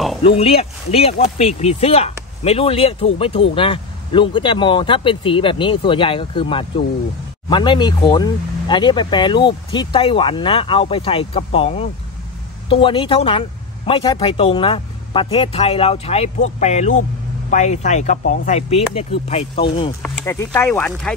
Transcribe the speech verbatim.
ลุงเรียกเรียกว่าปีกผีเสื้อไม่รู้เรียกถูกไม่ถูกนะลุงก็จะมองถ้าเป็นสีแบบนี้ส่วนใหญ่ก็คือหมาจูมันไม่มีขนอันนี้ไปแปรรูปที่ไต้หวันนะเอาไปใส่กระป๋องตัวนี้เท่านั้นไม่ใช่ไผ่ตรงนะประเทศไทยเราใช้พวกแปรรูปไปใส่กระป๋องใส่ปี๊บเนี่ยคือไผ่ตรงแต่ที่ไต้หวันใช้